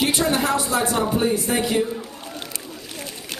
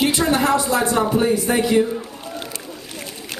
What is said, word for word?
Can you turn the house lights on, please? Thank you.